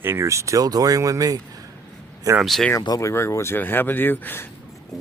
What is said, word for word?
and you're still toying with me, and I'm saying on public record what's going to happen to you,